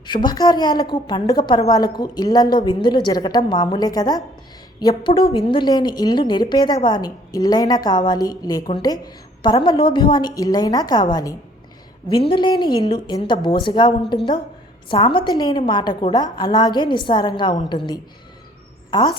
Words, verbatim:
శుభకార్యాలకు, పండుగ పర్వాలకు ఇళ్లల్లో విందులు జరగటం మామూలే కదా. ఎప్పుడూ విందు లేని ఇల్లు నిరుపేదవాని ఇల్లైనా కావాలి, లేకుంటే పరమలోభివాని ఇల్లైనా కావాలి. విందు లేని ఇల్లు ఎంత బోసుగా ఉంటుందో సామెత లేని మాట కూడా అలాగే నిస్సారంగా ఉంటుంది. ఆ